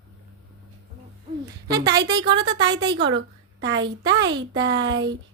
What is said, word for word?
হ্যাঁ তাই তাই করো তো, তাই তাই করো, তাই তাই তাই